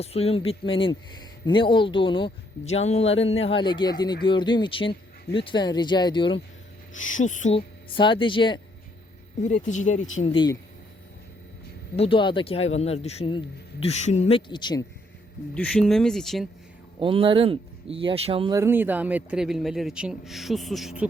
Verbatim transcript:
Suyun bitmenin ne olduğunu, canlıların ne hale geldiğini gördüğüm için lütfen rica ediyorum, şu su sadece üreticiler için değil, bu doğadaki hayvanları düşün, düşünmek için, düşünmemiz için, onların yaşamlarını idame ettirebilmeleri için şu su tutup